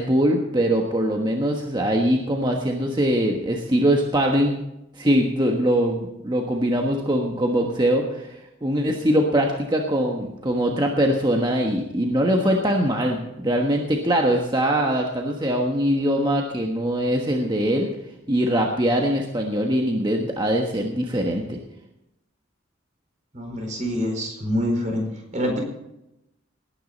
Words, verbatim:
Bull, pero por lo menos ahí como haciéndose estilo sparring, si lo, lo, lo combinamos con, con boxeo, un estilo práctica con, con otra persona y, y no le fue tan mal. Realmente, claro, está adaptándose a un idioma que no es el de él y rapear en español y en inglés ha de ser diferente. No, hombre, sí, es muy diferente. Y realmente